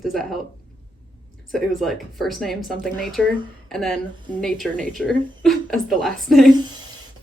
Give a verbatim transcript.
Does that help? So it was like first name something nature, and then nature nature as the last name.